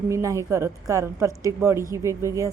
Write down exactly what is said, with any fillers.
मी नाही करत, कारण प्रत्येक बॉडी ही वेगवेगळी